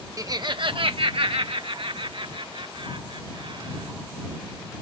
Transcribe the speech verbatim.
(no speech)